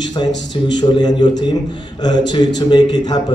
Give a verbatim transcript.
Thanks to Shirley and your team uh, to, to make it happen.